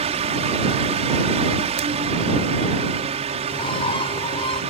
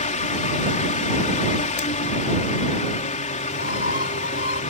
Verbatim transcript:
(no speech)